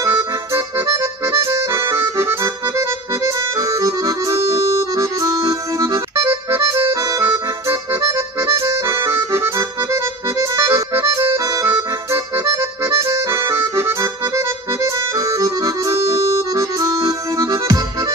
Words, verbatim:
(no speech)